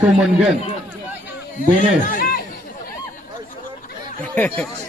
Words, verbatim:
मोनगोन बेनो